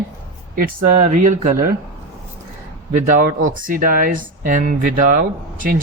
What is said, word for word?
It's a real color without oxidize and without changing